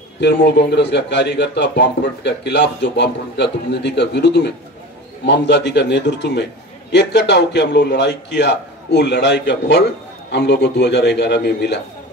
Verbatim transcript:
तृणमूल कांग्रेस का कार्यकर्ता वामफ्रंट का खिलाफ, जो वामफ्रंट का दुर्नीति का विरुद्ध में ममता दी का नेतृत्व में इकट्ठा होकर हम लोग लड़ाई किया, वो लड़ाई का फल हम लोग को दो हजार ग्यारह में मिला।